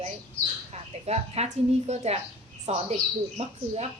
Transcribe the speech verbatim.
ไว้ค่ะแต่ก็ถ้าที่นี่ก็จะสอนเด็กปลูกมะเขือ